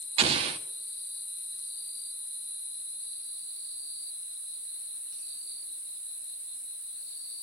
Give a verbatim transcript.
(no speech)